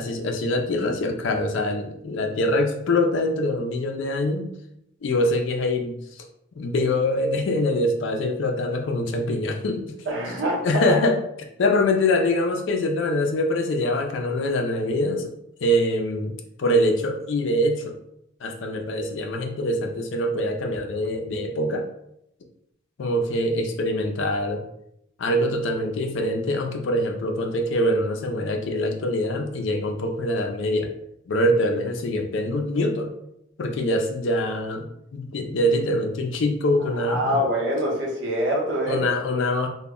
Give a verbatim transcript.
Así, así la Tierra se acaba, o sea, la Tierra explota dentro de un millón de años y vos seguís ahí vivo en el espacio y flotando como un champiñón. No, pero mentira, digamos que de cierta manera sí me parecería bacano lo de las nueve vidas, eh, por el hecho, y de hecho, hasta me parecería más interesante si uno pudiera cambiar de, de época, como que experimentar algo totalmente diferente, aunque por ejemplo, ponte que bueno, uno se muere aquí en la actualidad y llega un poco en la Edad Media, brother, te vuelves el siguiente Nu- Newton, porque ya, es- ya, ya es literalmente un cheat code, una, Ah, bueno, sí es cierto, ¿eh? una, una